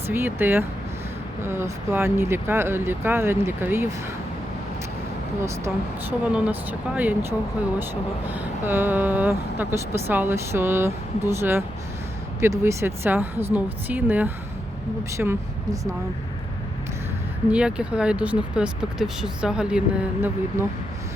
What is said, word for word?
освіти, в плані лікарень, лікарів. Просто, що воно нас чекає, нічого хорошого. Е, також писали, що дуже підвисяться знов ціни. В общем, не знаю. Ніяких райдужних перспектив, що взагалі не, не видно.